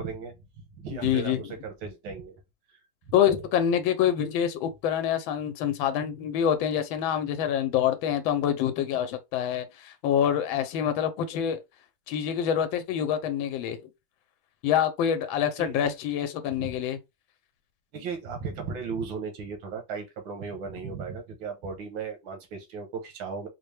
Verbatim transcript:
देंगे कि जी जी उसे करते जाएंगे। तो इसको करने के कोई विशेष उपकरण या संसाधन भी होते हैं, जैसे ना हम जैसे दौड़ते हैं तो हमको जूते की आवश्यकता है और ऐसी मतलब कुछ चीज़ें की ज़रूरत है इसको योगा करने के लिए, या कोई अलग से ड्रेस चाहिए इसको करने के लिए? देखिए, आपके कपड़े लूज होने चाहिए, थोड़ा टाइट कपड़ों में योगा नहीं हो पाएगा क्योंकि आप बॉडी में मांसपेशियों को खिंचाव